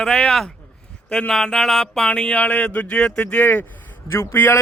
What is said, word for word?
ਰਹੇ ਆ ਤੇ ਨਾਲ ਨਾਲ ਆ ਪਾਣੀ ਵਾਲੇ ਦੂਜੇ ਤੀਜੇ ਯੂਪੀ ਵਾਲੇ